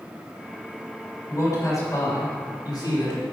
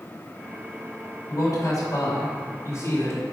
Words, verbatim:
Go to taskbar, you see that